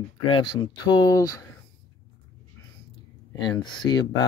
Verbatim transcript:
grab some tools and see about